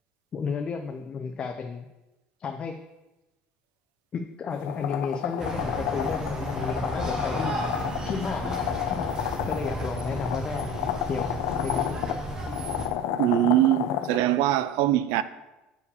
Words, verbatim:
เนื้อเรื่องมันมันกลายเป็นทำให้กลายเป็นแอนิเมชันเรื่องการ์ตูนเรื่องมีความน่าสนใจที่ที่มากก็เลยอยากลองแนะนำว่าได้เดียวไปดูอืมแสดงว่าเขามีการ